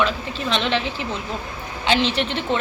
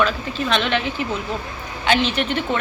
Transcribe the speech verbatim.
কড়াতে কি ভালো লাগে কি বলবো। আর নিচে যদি